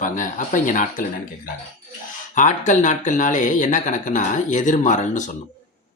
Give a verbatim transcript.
இருப்பாங்க. அப்போ இங்கே நாட்கள் என்னன்னு கேட்குறாங்க. ஆட்கள் நாட்கள்னாலே என்ன கணக்குன்னா எதிர்மாறல்னு சொன்னோம்.